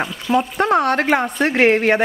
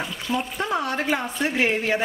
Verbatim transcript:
മൊത്തം ആറ് glass gravy.